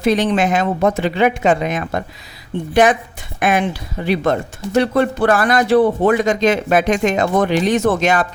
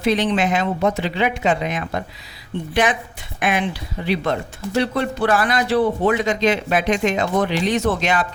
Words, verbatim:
Feeling में है, वो बहुत रिग्रेट कर रहे हैं यहाँ पर। डेथ एंड रीबर्थ, बिल्कुल पुराना जो होल्ड करके बैठे थे अब वो रिलीज़ हो गया। आप